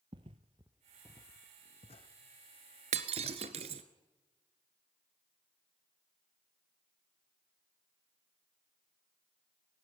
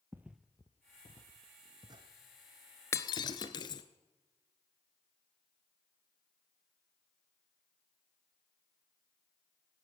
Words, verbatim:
(no speech)